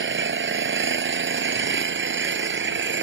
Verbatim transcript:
(no speech)